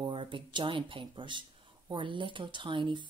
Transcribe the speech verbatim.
or a big giant paintbrush or a little tiny